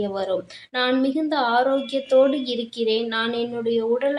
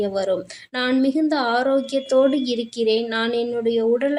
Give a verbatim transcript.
வரும். நான் மிகுந்த ஆரோக்கியத்தோடு இருக்கிறேன். நான் என்னுடைய உடலை